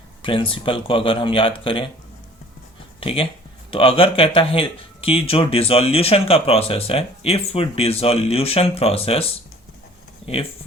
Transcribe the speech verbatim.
principal को अगर हम याद करें, ठीक है, तो अगर कहता है कि जो डिसोल्यूशन का प्रोसेस है, इफ डिसोल्यूशन प्रोसेस इफ